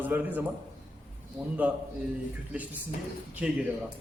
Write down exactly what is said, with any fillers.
verdiğin zaman onu da e, kötüleştirsin diye ikiye geri bırak.